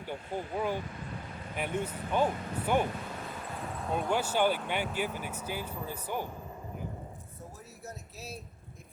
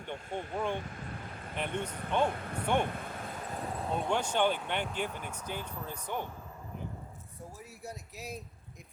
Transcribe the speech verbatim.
the whole world and lose his own soul? Or what shall a man give in exchange for his soul? So what are you going to gain if